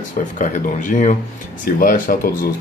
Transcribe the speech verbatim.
Se vai ficar redondinho, se vai achar todos os